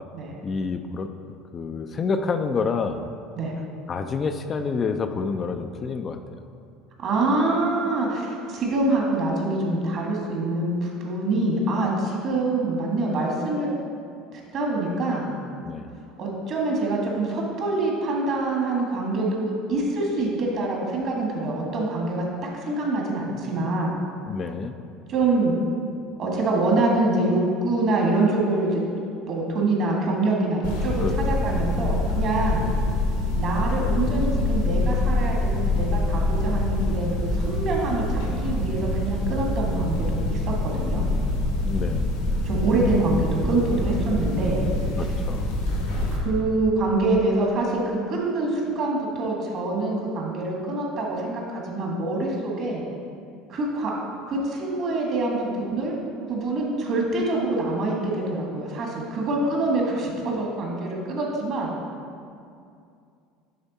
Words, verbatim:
네. 이 뭐라 그 생각하는 거랑 네. 나중에 시간이 돼서 보는 거랑 좀 틀린 것 같아요. 아. 지금 하고 나중에 좀 다를 수 있는 부분이 아 지금 맞네요. 말씀을 듣다 보니까 네. 어쩌면 제가 쪼끔 '섣불리 판단하는 관계도 있을 수 있겠다.'라고 생각은 들어요. 어떤 관계가 딱 생각나진 않지만 네. 좀 어 제가 원하는 이제 욕구나 이런 쪽을 이제 뭐 돈이나 경력이나 이쪽으로 찾아가면서 그냥 나를 온전히 지금 내가 살아야 되고 내가 가고자 하는 길의 그 선명함을 찾기 위해서 그냥 끊었던 관계도 있었거든요. 네. 좀 오래된 관계도 끊기도 했었는데 그렇죠. 그 관계에 대해서 사실 그 끊는 순간부터 저는 그 관계를 끊었다고 생각하지만 머릿속에 그 과 그 친구에 대한 부분을 부분은 절대적으로 남아 있게 되더라고요 사실. 그걸 끊어내고 싶어서 관계를 끊었지만